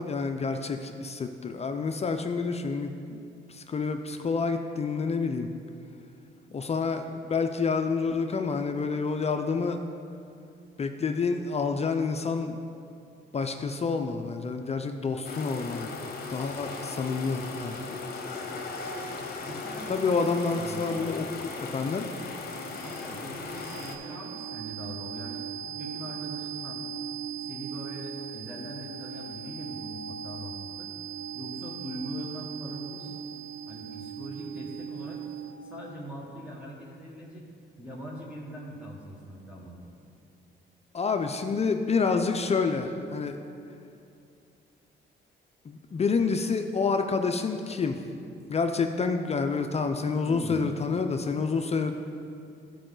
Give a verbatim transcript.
yani gerçek hissettiriyor. Abi mesela şimdi düşün, psikoloğa, psikoloğa gittiğinde ne bileyim, o sana belki yardımcı olacak ama hani böyle o yardımı beklediğin, alacağın insan başkası olmalı bence. Hani gerçek dostun olmalı. Daha samimi yani. Tabii o adamdan kısa efendim. Sence daha doğru yani. Yakın arkadaşından seni böyle ezelden beri tanıyan biriyle mi konuşmak daha mantıklı? Yoksa duygularından arınmış, hani psikolojik destek olarak sadece mantığıyla hareket edebilecek yabancı birinden mi tavsiye etmek daha mantıklı? Abi şimdi birazcık şöyle, hani birincisi o arkadaşın kim? Gerçekten yani böyle tamam seni uzun süredir tanıyor da seni uzun süredir